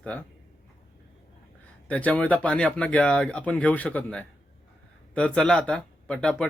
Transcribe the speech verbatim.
त्याच्यामुळे तर पाणी आपण घ्या आपण घेऊ शकत नाही. तर चला आता पटापट